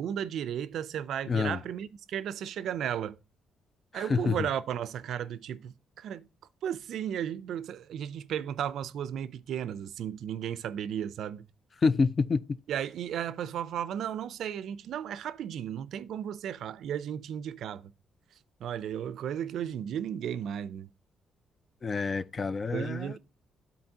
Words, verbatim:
segunda direita, você vai virar a Ah, primeira esquerda, você chega nela. Aí o povo olhava pra nossa cara do tipo, cara, como assim? A gente, pergunta- a gente perguntava umas ruas meio pequenas, assim, que ninguém saberia, sabe? E aí e a pessoa falava, não, não sei. A gente, não, é rapidinho, não tem como você errar. E a gente indicava. Olha, é uma coisa que hoje em dia ninguém mais, né? é, Hoje em dia, cara,